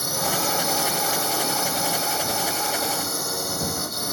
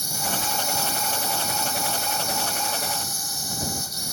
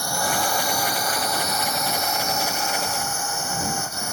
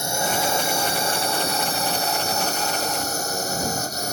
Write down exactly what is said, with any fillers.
(no speech)